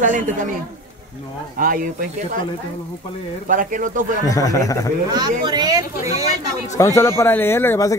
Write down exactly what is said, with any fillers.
lentes también? No. Ay, pues ¿qué estos lentes son para leer. ¿Para qué los dos fuéramos con lentes? Ah, por él, por él. Son solo para leer, lo que pasa es que